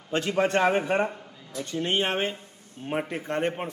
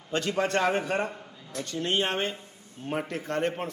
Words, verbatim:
પછી પાછા આવે ખરા? પછી નહીં આવે. માટે કાલે પણ